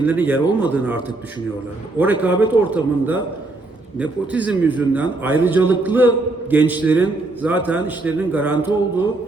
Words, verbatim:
yer olmadığını artık düşünüyorlar. O rekabet ortamında nepotizm yüzünden ayrıcalıklı gençlerin zaten işlerinin garanti olduğu